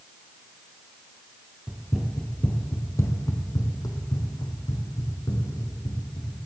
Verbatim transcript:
(no speech)